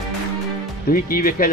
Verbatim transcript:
ਤੁਸੀਂ ਕੀ ਵੇਖਿਆ